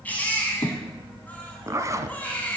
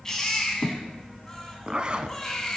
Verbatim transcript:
(no speech)